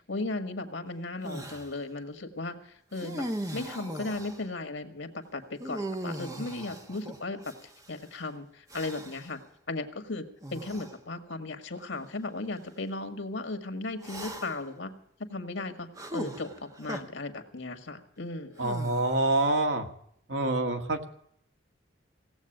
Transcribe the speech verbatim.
อุ๊ย งานนี้แบบว่ามันน่าลองจังเลย มันรู้สึกว่า เออ แบบไม่ทำก็ได้ไม่เป็นไร อะไรแบบเนี้ย ปัด ๆ ไปก่อน แบบว่า เออ ก็ไม่ได้อยาก รู้สึกว่าแบบอยากจะทำ อะไรแบบเนี้ยค่ะ อันเนี้ยก็คือเป็นแค่เหมือนแบบว่าความอยากชั่วคราว แค่แบบว่าอยากจะไปลองดูว่า เออ ทำได้จริงหรือเปล่า หรือว่าถ้าทำไม่ได้ก็ เออ จบออกมา หรืออะไรแบบเนี้ยค่ะ อืม อ๋อ เออ เข้า